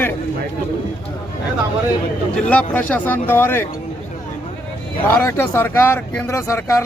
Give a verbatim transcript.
जिल्हा प्रशासनाद्वारे महाराष्ट्र सरकार केंद्र सरकार